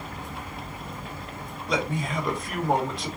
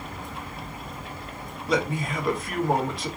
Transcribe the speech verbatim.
Let me have a few moments of